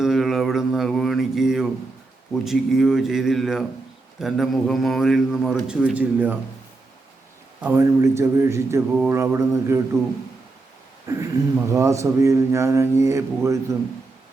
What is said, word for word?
അവിടുന്ന് അവഗണിക്കുകയോ പുച്ഛിക്കുകയോ ചെയ്തില്ല. തൻ്റെ മുഖം അവനിൽ നിന്ന് മറച്ചു വച്ചില്ല. അവൻ വിളിച്ചപേക്ഷിച്ചപ്പോൾ അവിടുന്ന് കേട്ടു. മഹാസഭയിൽ ഞാൻ അങ്ങയെ പുകഴ്ത്തും.